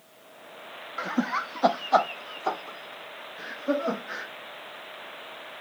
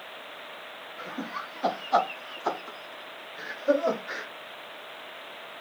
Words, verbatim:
(no speech)